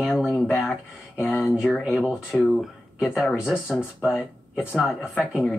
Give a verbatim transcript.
and leaning back, and you're able to get that resistance, but it's not affecting your